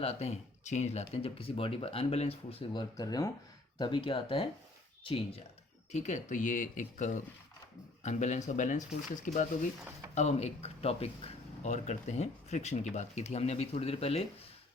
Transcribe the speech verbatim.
लाते हैं, चेंज लाते हैं। जब किसी बॉडी पर अनबैलेंस फोर्स से वर्क कर रहे हो तभी क्या आता है, चेंज आता है। ठीक है, तो ये एक अनबैलेंस और बैलेंस फोर्सेस की बात हो गई। अब हम एक टॉपिक और करते हैं, फ्रिक्शन की बात की थी हमने अभी थोड़ी देर पहले।